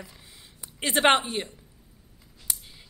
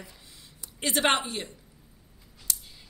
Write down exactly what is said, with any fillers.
is about you.